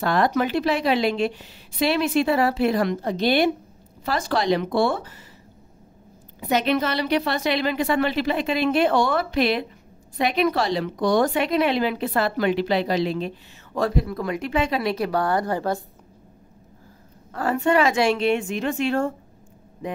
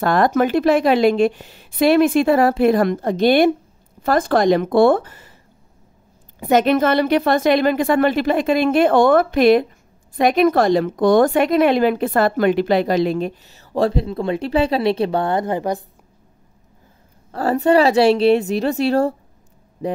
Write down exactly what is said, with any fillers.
साथ मल्टीप्लाई कर लेंगे। सेम इसी तरह फिर हम अगेन फर्स्ट कॉलम को सेकंड कॉलम के फर्स्ट एलिमेंट के साथ मल्टीप्लाई करेंगे और फिर सेकंड कॉलम को सेकंड एलिमेंट के साथ मल्टीप्लाई कर लेंगे और फिर इनको मल्टीप्लाई करने के बाद हमारे पास आंसर आ जाएंगे जीरो जीरो